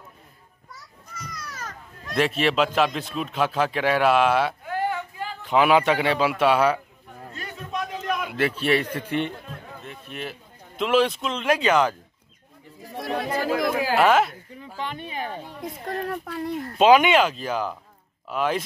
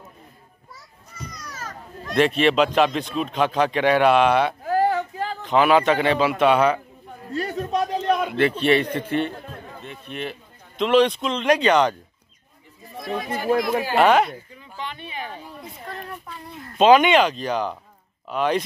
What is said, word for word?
देखिए बच्चा बिस्कुट खा खा के रह रहा है, खाना तक नहीं बनता है। देखिए स्थिति, देखिए तुम लोग स्कूल नहीं गया आज? पानी है, पानी आ गया।